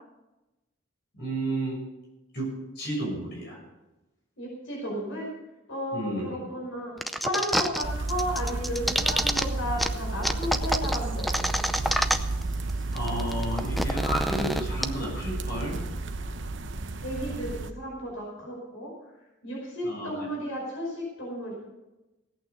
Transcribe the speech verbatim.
음 육지 동물이야. 육지 동물? 어 음. 그렇구나. 사람보다 커? 아니면 사람보다 작아? 큰 사람보다? 어 이게 아기도 사람보다 클걸? 애기들도 사람보다 크고 육식 어 네. 동물이야? 초식 동물이야?